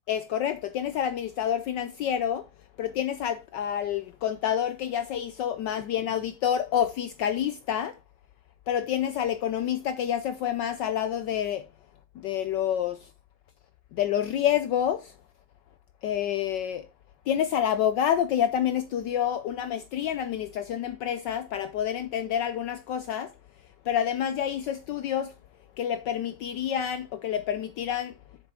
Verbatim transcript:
Es correcto, tienes al administrador financiero, pero tienes al, al contador que ya se hizo más bien auditor o fiscalista, pero tienes al economista que ya se fue más al lado de, de, los, de los riesgos, eh, tienes al abogado que ya también estudió una maestría en administración de empresas para poder entender algunas cosas, pero además ya hizo estudios que le permitirían o que le permitirán